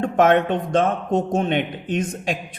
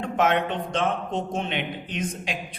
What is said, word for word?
part of the coconut is actually